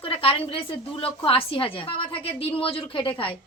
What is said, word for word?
করে current bill এসে দু লক্ষ আশি হাজার। বাবা থাকে দিন মজুর খেটে খায়,